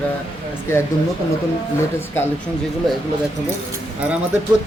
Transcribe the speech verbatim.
আজকে একদম নতুন নতুন লেটেস্ট কালেকশন যেগুলো এগুলো দেখাবো। আর আমাদের